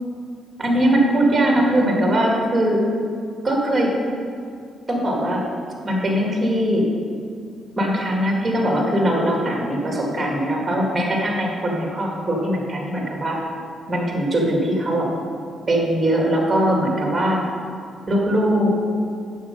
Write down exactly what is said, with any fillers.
อันนี้มันพูดยากนะคือเหมือนกับว่าคือก็เคยต้องบอกว่ามันเป็นเรื่องที่บางครั้งนะพี่ต้องบอกว่าคือเราเราต่างมีประสบการณ์เนี่ยเนาะเพราะแม้กระทั่งในคนในครอบครัวนี่เหมือนกันที่เหมือนกับว่ามันถึงจุดหนึ่งที่เขาอะเป็นเยอะแล้วก็เหมือนกับว่าลูก